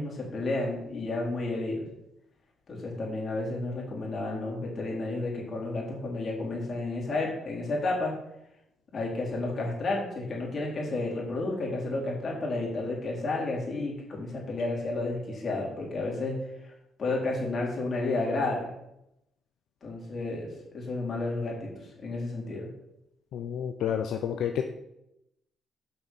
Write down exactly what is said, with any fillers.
no se pelean y ya muy heridos. Entonces también a veces nos recomendaban los veterinarios de que con los gatos cuando ya comienzan en esa, en esa etapa hay que hacerlos castrar. Si es que no quieren que se reproduzca, hay que hacerlos castrar para evitar de que salga así y que comience a pelear hacia lo desquiciado, porque a veces puede ocasionarse una herida grave. Entonces eso es lo malo de los gatitos en ese sentido. Mm, claro, o sea, como que hay que